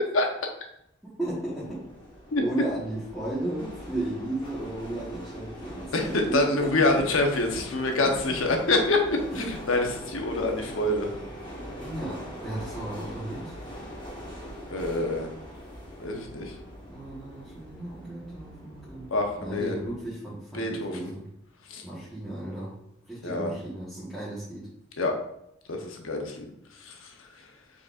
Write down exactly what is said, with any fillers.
Oder an die Freunde für Elise oder We Are the Champions. Dann We Are the Champions, ich bin mir ganz sicher. Nein, das ist die Oder an die Freude. Ja, wer hat das auch überlegt? Äh, weiß ich nicht. Ach, nee. Ludwig von Beethoven. Maschine, Alter. Richtige ja. Maschine, das ist ein geiles Lied. Ja, das ist ein geiles Lied.